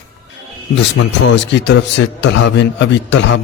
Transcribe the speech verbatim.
दुश्मन फौज की तरफ से तलहा बिन अबी तलहा